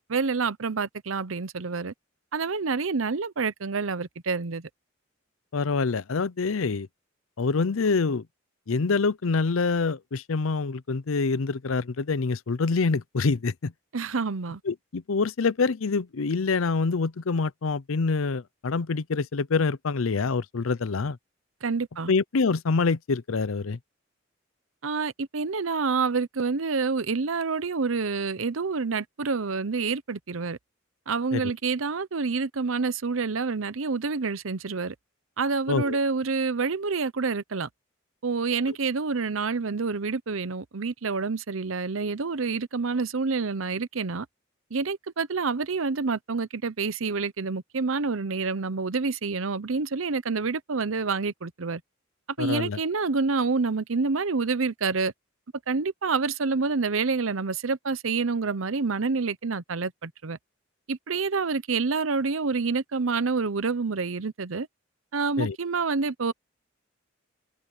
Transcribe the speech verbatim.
வேலைலாம் அப்புறம் பார்த்துக்கலாம் அப்படின்னு சொல்லுவாரு. அந்த மாரி நெறைய நல்ல பழக்கங்கள் அவர்கிட்ட இருந்தது. பரவால்ல. அதாவது அவரு வந்து எந்த அளவுக்கு நல்ல விஷயமா உங்களுக்கு வந்து இருந்திருக்கிறாருன்றத நீங்க சொல்றதிலேயே எனக்கு புரியுது. ஆமா. இப்ப இப்போ ஒரு சில பேருக்கு இது இல்ல நான் வந்து ஒத்துக்க மாட்டோம் அப்படின்னு அடம் பிடிக்கிற சில பேரும் இருப்பாங்க இல்லையா? அவர் சொல்றதெல்லாம். கண்டிப்பா. அப்ப எப்படி அவர் சமாளிச்சு இருக்கிறாரு அவரு? ஆ இப்ப என்னன்னா, அவருக்கு வந்து எல்லாரோடையும் ஒரு ஏதோ ஒரு நட்புறவு வந்து ஏற்படுத்திருவாரு. சரி. அவங்களுக்கு ஏதாவது ஒரு இறுக்கமான சூழல்ல அவர் நெறைய உதவிகள் செஞ்சுருவாரு. அது ஓஹோ! அவரோட ஒரு வழிமுறையா கூட இருக்கலாம். இப்போ எனக்கு ஏதோ ஒரு நாள் வந்து ஒரு விடுப்பு வேணும். வீட்ல உடம்பு சரியில்ல, இல்ல ஏதோ ஒரு இறுக்கமான சூழ்நிலையில நான் இருக்கேன்னா, எனக்கு பதிலா அவரே வந்து மத்தவங்க கிட்ட பேசி, "இவளுக்கு இது முக்கியமான ஒரு நேரம். நம்ம உதவி செய்யணும்." அப்படின்னு சொல்லி எனக்கு அந்த விடுப்ப வந்து வாங்கி குடுத்துருவாரு. அப்ப பரவால்ல. எனக்கு என்ன ஆகும்னா, ஓ! நமக்கு இந்த மாரி உதவி இருக்காரு. அப்ப கண்டிப்பா அவர் சொல்லும்போது அந்த வேலைகள நம்ம சிறப்பா செய்யணுங்கிற மாரி மனநிலைக்கு நான் தள்ளப்பட்டுருவேன். இப்படியே தான் அவருக்கு எல்லாரோடையும் ஒரு இணக்கமான ஒரு உறவு முறை இருந்தது. ஆ சரி. முக்கியமா வந்து இப்போ